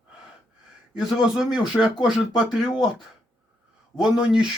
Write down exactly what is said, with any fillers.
і зрозумів, що як кожен патріот, воно нічого.